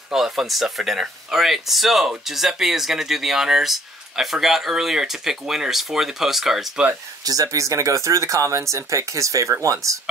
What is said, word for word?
all that fun stuff for dinner. Alright, so Giuseppe is going to do the honors. I forgot earlier to pick winners for the postcards, but Giuseppe's going to go through the comments and pick his favorite ones.